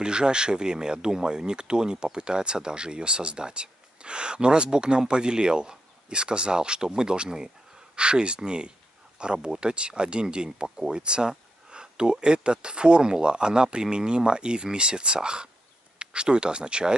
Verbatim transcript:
В ближайшее время, я думаю, никто не попытается даже ее создать. Но раз Бог нам повелел и сказал, что мы должны шесть дней работать, один день покоиться, то эта формула, она применима и в месяцах. Что это означает?